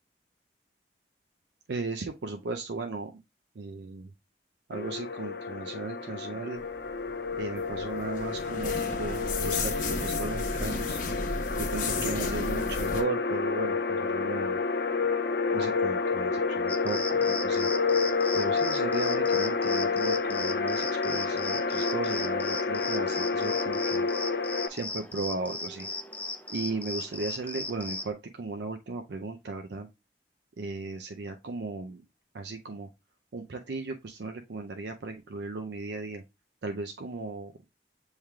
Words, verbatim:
Eh, sí, por supuesto, bueno, eh, algo así como que mencionar internacional, eh, me pasó nada más como tipo los tacos al pastor mexicanos. Yo pensé que iban a ser mucho mejor, pero bueno, cuando llegué así como que me decepcionó un poco, creo que sí. Pero sí, sería únicamente, no he tenido como más experiencias en otras cosas, la verdad, he tenido como bastante suerte en que siempre he probado algo así. Y me gustaría hacerle, bueno, de mi parte como una última pregunta, ¿verdad? Eh, sería como, así como un platillo que usted me recomendaría para incluirlo en mi día a día. Tal vez como